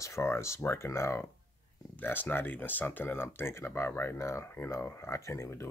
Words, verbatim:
as far as working out, that's not even something that I'm thinking about right now. You know, I can't even do